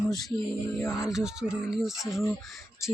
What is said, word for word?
మూసి వాళ్ళు చూస్తుర్రు వీళ్ళు చూస్తుర్రు.